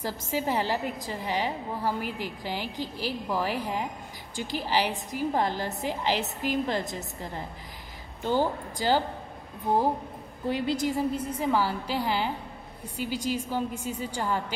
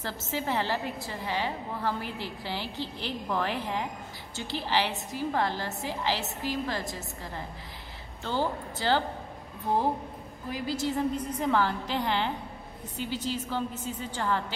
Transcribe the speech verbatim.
सबसे पहला पिक्चर है वो हम ये देख रहे हैं कि एक बॉय है जो कि आइसक्रीम पार्लर से आइसक्रीम परचेज़ कर रहा है। तो जब वो कोई भी चीज़ हम किसी से मांगते हैं, किसी भी चीज़ को हम किसी से चाहते